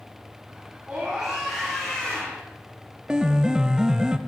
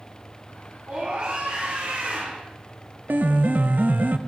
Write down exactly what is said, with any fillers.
(no speech)